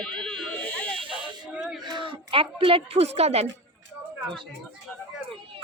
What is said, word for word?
এক প্লেট ফুচকা দেন।